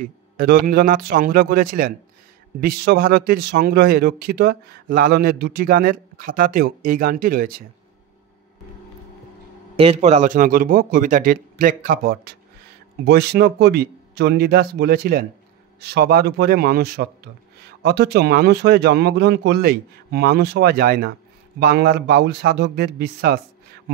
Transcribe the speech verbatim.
রবীন্দ্রনাথ সংগ্রহ করেছিলেন। বিশ্বভারতীর সংগ্রহে রক্ষিত লালনের দুটি গানের খাতাতেও এই গানটি রয়েছে। এরপর আলোচনা করব কবিতাটির প্রেক্ষাপট। বৈষ্ণব কবি চণ্ডীদাস বলেছিলেন, সবার উপরে মানুষ সত্য, অথচ মানুষ হয়ে জন্মগ্রহণ করলেই মানুষ হওয়া যায় না। বাংলার বাউল সাধকদের বিশ্বাস